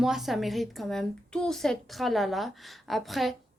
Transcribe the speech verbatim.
moi ça mérite quand même tout cette tralala. Après